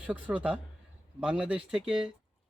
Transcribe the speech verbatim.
দর্শক শ্রোতা, বাংলাদেশ থেকে